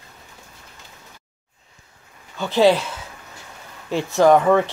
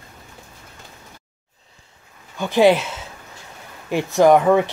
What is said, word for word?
Okay, it's uh, Hurricane